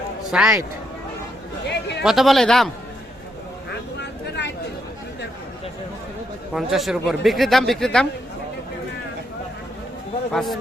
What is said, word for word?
ষাট কত বলে দাম? পঞ্চাশের উপর। বিক্রির দাম বিক্রির দাম